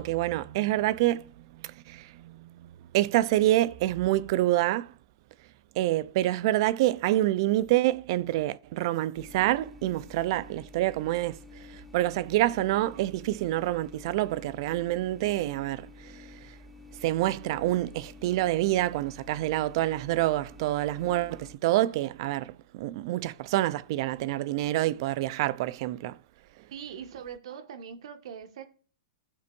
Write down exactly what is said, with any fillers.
Que bueno, es verdad que esta serie es muy cruda, eh, pero es verdad que hay un límite entre romantizar y mostrar la, la historia como es. Porque, o sea, quieras o no, es difícil no romantizarlo porque realmente, a ver, se muestra un estilo de vida cuando sacás de lado todas las drogas, todas las muertes y todo, que, a ver, muchas personas aspiran a tener dinero y poder viajar, por ejemplo. Sí, y sobre todo también creo que ese